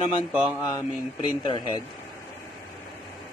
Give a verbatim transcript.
naman po ang aming printer head.